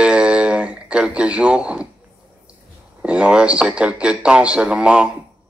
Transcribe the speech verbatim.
quelques jours, il nous reste quelques temps seulement